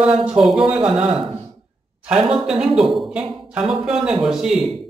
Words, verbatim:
적용에 관한 잘못된 행동, 오케이? 잘못 표현된 것이